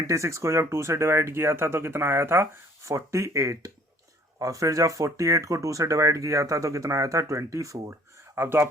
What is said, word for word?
Ninety six को जब to से डिवाइड किया था तो कितना आया था फोर्टी एट, और फिर जब फोर्टी एट को टू से डिवाइड किया था तो कितना आया था ट्वेंटी फोर। अब तो आप